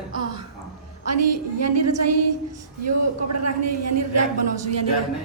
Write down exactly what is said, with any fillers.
अनि यहाँनिर चाहिँ यो कपडा राख्ने यहाँनिर र्याक बनाउँछु यहाँनिर